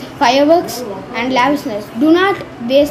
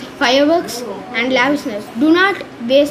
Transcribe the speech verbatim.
fireworks and lavishness. Do not waste